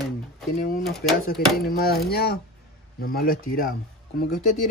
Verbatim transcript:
Tienen unos pedazos que tienen más dañados, nomás lo estiramos. Como que usted tire